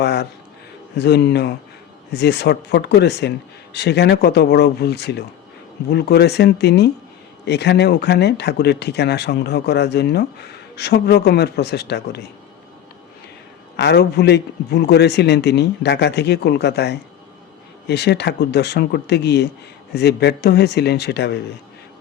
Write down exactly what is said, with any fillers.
পাওয়ার জন্য যে ছটফট করেছেন সেখানে কত বড় ভুল ছিল। ভুল করেছেন তিনি এখানে ওখানে ঠাকুরের ঠিকানা সংগ্রহ করার জন্য সব রকমের প্রচেষ্টা করে। আরও ভুলে ভুল করেছিলেন তিনি ঢাকা থেকে কলকাতায় এসে ঠাকুর দর্শন করতে গিয়ে যে ব্যর্থ হয়েছিলেন সেটা ভেবে।